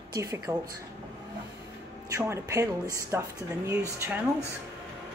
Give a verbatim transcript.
difficult trying to peddle this stuff to the news channels.